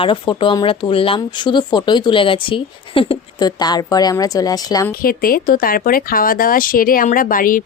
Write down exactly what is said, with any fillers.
আরও ফটো আমরা তুললাম, শুধু ফটোই তুলে গেছি। তো তারপরে আমরা চলে আসলাম খেতে। তো তারপরে খাওয়া দাওয়া সেরে আমরা বাড়ির